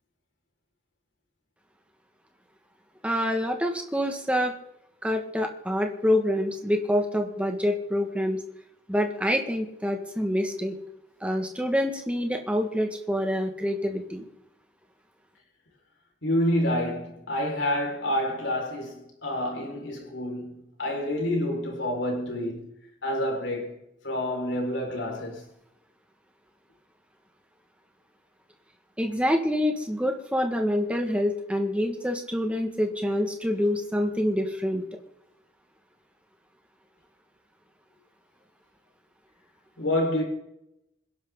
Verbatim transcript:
A lot of schools uh, cut uh, art programs because of budget programs, but I think that's a mistake. Uh, students need outlets for uh, creativity. You're right. I had art classes uh, in school. I really looked forward to it as a break from regular classes. Exactly, it's good for the mental health and gives the students a chance to do something different. What do